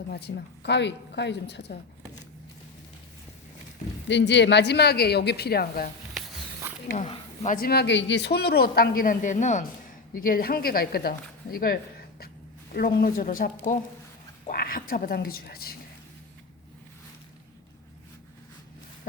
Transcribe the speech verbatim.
마지막 가위 가위 좀 찾아. 근데 이제 마지막에 여기 필요한가요? 어, 마지막에 이게 손으로 당기는 데는 이게 한계가 있거든. 이걸 롱루즈로 잡고 꽉 잡아 당겨줘야지.